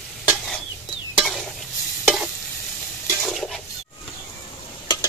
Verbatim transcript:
(no speech)